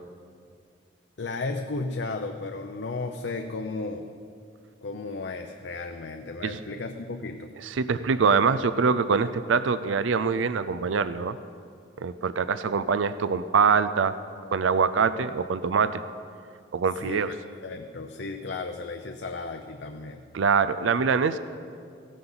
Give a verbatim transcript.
La he escuchado, pero no sé cómo, cómo es realmente. ¿Me Es, explicas un poquito? sí, te explico. Además, yo creo que con este plato quedaría muy bien acompañarlo, ¿no? Eh, porque acá se acompaña esto con palta, con el aguacate o con tomate o con Sí, fideos. perfecto. Sí, claro, se le dice ensalada aquí también. Claro, la milanesa